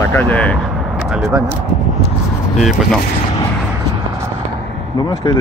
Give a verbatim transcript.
La calle aledaña y pues no, lo menos que hay de